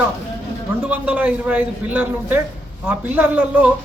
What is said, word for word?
రెండు వందల ఇరవై ఐదు పిల్లర్లు ఉంటే ఆ పిల్లర్లలో